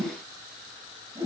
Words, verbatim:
(no speech)